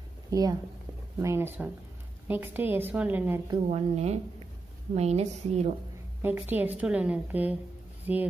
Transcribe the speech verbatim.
இல்லையா, minus one. Next S ஒனில் என்ன இருக்குது, ஒன்று மைனஸ் ஜீரோ. நெக்ஸ்ட்டு எஸ் டூவில் என்ன இருக்குது, ஜீரோ